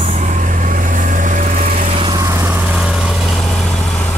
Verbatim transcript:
(no speech)